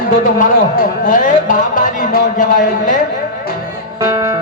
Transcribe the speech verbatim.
તો મારો બાબાજી નો કહેવાય એટલે